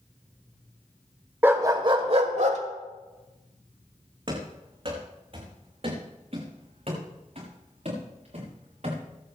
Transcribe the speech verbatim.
(no speech)